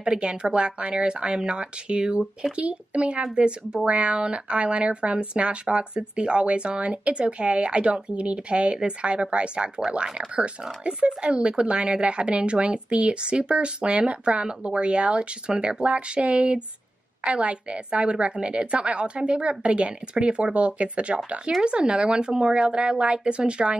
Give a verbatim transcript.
But again, for black liners, I am not too picky. Then we have this brown eyeliner from Smashbox. It's the Always On. It's okay. I don't think you need to pay this high of a price tag for a liner, personally. This is a liquid liner that I have been enjoying. It's the Super Slim from L'Oreal. It's just one of their black shades. I like this. I would recommend it. It's not my all-time favorite, but again, it's pretty affordable, gets the job done. Here's another one from L'Oreal that I like. This one's drawing